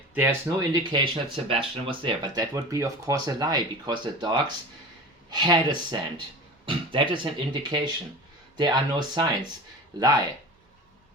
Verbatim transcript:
There's no indication that Sebastian was there, but that would be of course a lie, because the dogs had a scent. That is an indication. There are no signs. Lie.